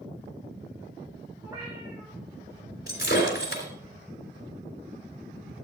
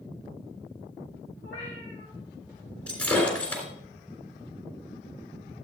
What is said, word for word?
(no speech)